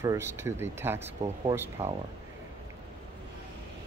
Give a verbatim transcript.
refers to the taxable horsepower.